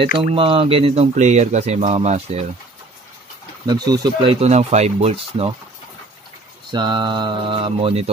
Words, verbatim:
Itong mga ganitong player kasi mga master, nagsusupply ito ng five volts no sa monitor.